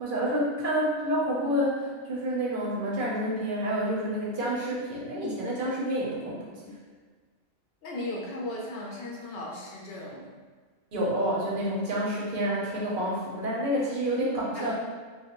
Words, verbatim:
我小的时候看比较恐怖的就是那种什么战争片，还有就是那个僵尸片，但以前的僵尸片也不恐怖，其实那你有看过像山村老师这种？有就那种僵尸片啊，贴个黄符，但那个其实有点搞笑。